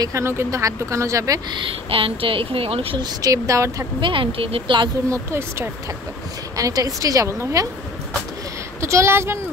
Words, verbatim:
এখানেও কিন্তু হাত ঢোকানো যাবে অ্যান্ড এখানে অনেক সুন্দর স্টেপ দেওয়ার থাকবে অ্যান্ড এই যে প্লাজোর মতো স্টার্ট থাকবে অ্যান্ড এটা স্ট্রেচেবল না ভাইয়া। তো চলে আসবেন